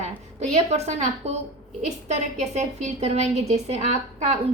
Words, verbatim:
तो ये पर्सन आपको इस तरह कैसे फील करवाएंगे जैसे आपका